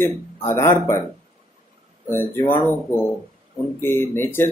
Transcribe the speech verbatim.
के आधार पर जीवाणुओं को उनके नेचर